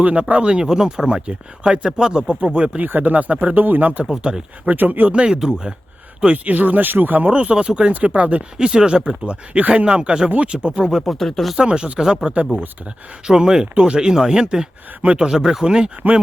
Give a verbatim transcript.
були направлені в одному форматі. Хай це падло попробує приїхати до нас на передову і нам це повторить. Причому і одне, і друге. Тобто і журнашлюха Морозова з «Української правди», і Сережа Притула. І хай нам, каже, в очі попробує повторити те ж саме, що сказав про тебе Оскара. Що ми теж іноагенти, ми теж брехуни, ми